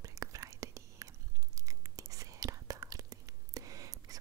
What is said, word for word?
Black Friday di, di sera tardi mi sono